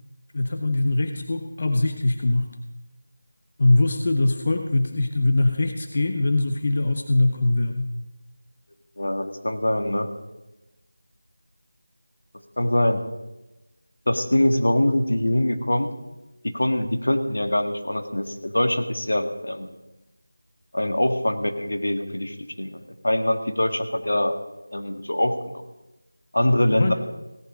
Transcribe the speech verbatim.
Jetzt hat man diesen Rechtsruck absichtlich gemacht. Man wusste, das Volk wird, nicht, wird nach rechts gehen, wenn so viele Ausländer kommen werden. Ja, das kann sein, ne? Das kann sein. Das Ding ist, warum sind die hier hingekommen? Die, konnten, die könnten ja gar nicht woanders hin. Deutschland ist ja ähm, ein Auffangbecken gewesen für die Flüchtlinge. Kein Land wie Deutschland hat ja ähm, so aufgenommen. Andere Länder.